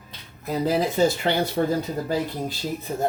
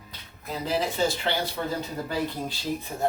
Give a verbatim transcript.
And then it says transfer them to the baking sheet so that